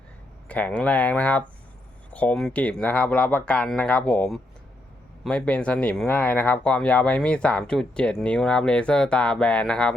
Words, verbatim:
แข็งแรงนะครับคมกริบนะครับรับประกันนะครับผมไม่เป็นสนิมง่ายนะครับความยาวใบมีด สามจุดเจ็ด นิ้วนะครับเลเซอร์ตาแบนนะครับ